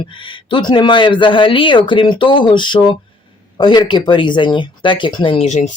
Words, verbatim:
Тут немає взагалі, окрім того, що огірки порізані, так як на ніжинці.